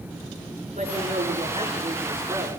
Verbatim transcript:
But in doing that, we just grow.